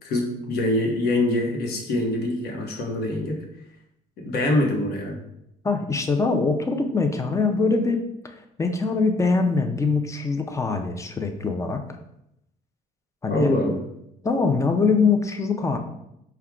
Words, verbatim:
Kız ya ye- yenge, eski yenge değil yani şu anda da yenge. Beğenmedim onu yani. Ha işte daha oturduk mekana ya, böyle bir mekanı bir beğenmem, bir mutsuzluk hali sürekli olarak. Hani Allah Allah. tamam ya, böyle bir mutsuzluk hali.